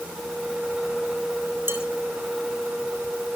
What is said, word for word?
(no speech)